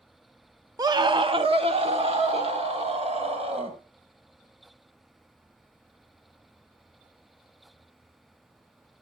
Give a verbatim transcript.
(no speech)